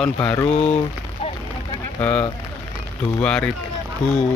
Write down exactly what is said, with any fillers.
tahun baru eh, dua ribu